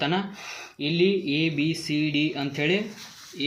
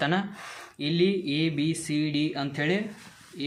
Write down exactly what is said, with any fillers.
ತನ ಇಲ್ಲಿ A B C D ಅಂಥೇಳಿ